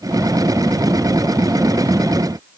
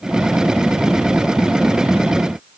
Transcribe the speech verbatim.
(no speech)